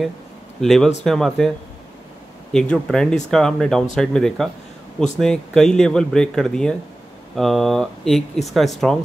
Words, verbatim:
Levels पे हम आते हैं। एक जो ट्रेंड इसका हमने डाउन साइड में देखा, उसने कई लेवल ब्रेक कर दिए हैं। एक इसका स्ट्रॉन्ग